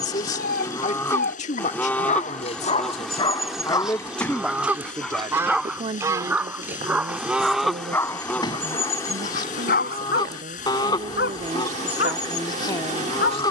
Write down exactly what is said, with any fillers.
I think too much of inward solitude. I live too much with the dead. One hand over the other, still with the and the springs of the other, arranged the crackling hair.